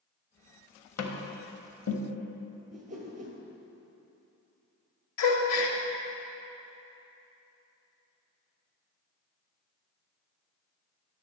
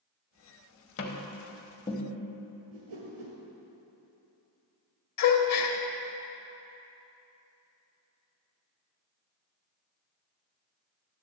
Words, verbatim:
(no speech)